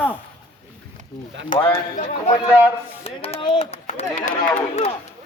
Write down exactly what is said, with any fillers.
কুমিল্লার